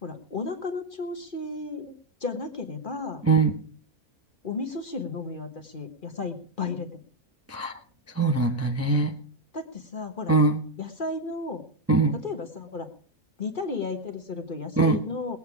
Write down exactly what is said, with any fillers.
ほら、お腹の調子じゃなければ、うん。お味噌汁飲むよ、私。野菜いっぱい入れて。そうなんだね。だってさ、ほら、うん。野菜の、うん。例えばさ、ほら、煮たり焼いたりすると野菜の